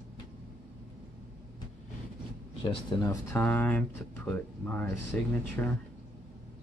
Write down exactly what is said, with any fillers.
Just enough time to put my signature